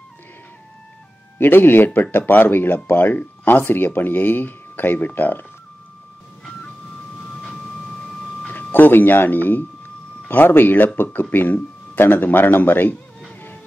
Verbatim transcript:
இடையில் ஏற்பட்ட பார்வை இழப்பால் ஆசிரிய பணியை கைவிட்டார். கோவை ஞானி பார்வை இழப்புக்கு பின் தனது மரணம் வரை